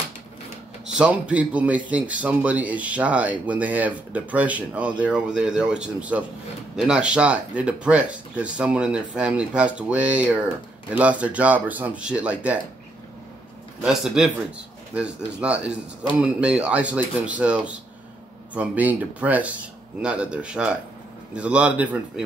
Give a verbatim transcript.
Some people may think somebody is shy when they have depression. Oh, they're over there. They're always to themselves. They're not shy. They're depressed because someone in their family passed away or they lost their job or some shit like that. That's the difference. There's, there's not. Someone may isolate themselves from being depressed. Not that they're shy. There's a lot of different